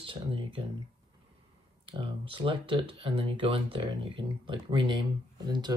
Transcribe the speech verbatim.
and then you can um, select it, and then you go in there and you can like rename it into